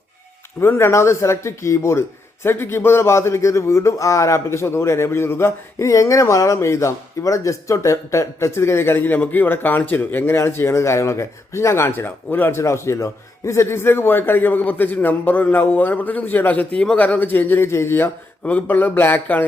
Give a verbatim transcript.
വീണ്ടും രണ്ടാമത് select keyboard. Select കീബോർഡിൻ്റെ ഭാഗത്ത് ക്ലിക്ക് ചെയ്തിട്ട് വീണ്ടും ആ ആപ്ലിക്കേഷൻ ഒന്നുകൂടി എനേബിൾ ചെയ്ത് കൊടുക്കുക. ഇനി എങ്ങനെ മലയാളം എഴുതാം ഇവിടെ ജസ്റ്റ് ടച്ച് ചെയ്ത് കഴിഞ്ഞാൽ നമുക്ക് ഇവിടെ കാണിച്ചു തരും എങ്ങനെയാണ് ചെയ്യുന്നത് കാര്യങ്ങളൊക്കെ. പക്ഷേ ഞാൻ കാണിച്ചു തരാം, ഒരു കാണിച്ചിട്ട് ആവശ്യമില്ലല്ലോ. ഇനി സെറ്റിംഗ്സിലേക്ക് പോയിക്കാണെങ്കിൽ നമുക്ക് പ്രത്യേകിച്ച് നമ്പർ നൗ അങ്ങനെ പ്രത്യേകിച്ച് ഒന്നും ചെയ്യേണ്ട ആവശ്യം. തീമോ കാര്യങ്ങളൊക്കെ ചേഞ്ച് ചെയ്യണമെങ്കിൽ ചേഞ്ച് ചെയ്യാം. നമുക്കിപ്പോൾ ഉള്ളത് ബ്ലാക്ക് ആണ്.